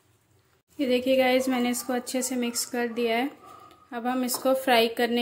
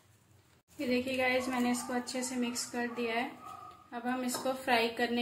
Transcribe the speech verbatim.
ये देखिए गाइस, मैंने इसको अच्छे से मिक्स कर दिया है। अब हम इसको फ्राई करने